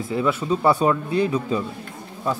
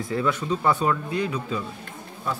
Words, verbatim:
এবার শুধু পাসওয়ার্ড দিয়েই ঢুকতে হবে।